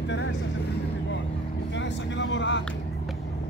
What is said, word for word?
interessa se prendete gol, interessa che lavorate.